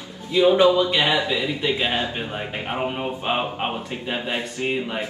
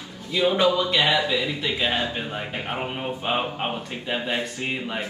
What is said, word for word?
You don't know what can happen. Anything can happen. Like, like I don't know if I, I would take that vaccine. Like,